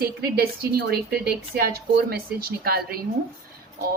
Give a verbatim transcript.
secret destiny Oracle deck से आज core message निकाल रही हूँ